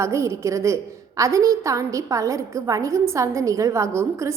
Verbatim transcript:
இருக்கிறது. அதனை தாண்டி பலருக்கு வணிகம் சார்ந்த நிகழ்வாகவும் கிறிஸ்து